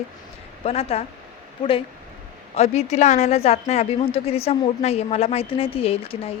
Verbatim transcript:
पण आता पुढे अभि तिला आणायला जात नाही. अभि म्हणतो की तिचा मूड नाही आहे, मला माहिती नाही ती येईल की नाही.